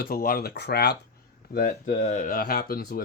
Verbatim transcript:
with a lot of the crap that uh, uh, happens with